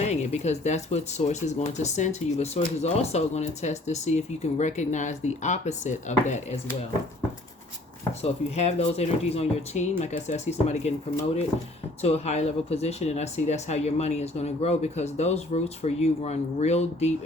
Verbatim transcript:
saying it, because that's what Source is going to send to you. But Source is also going to test to see if you can recognize the opposite of that as well. So if you have those energies on your team, like I said, I see somebody getting promoted to a high level position, and I see that's how your money is going to grow, because those roots for you run real deep